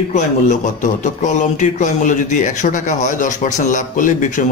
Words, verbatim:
ক্রয় মূল্য কত? তো কলমটির ক্রয় মূল্য যদি একশো টাকা হয়, দশ পার্সেন্ট লাভ করলে বিক্রয়